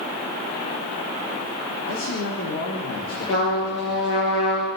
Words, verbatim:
I see only one.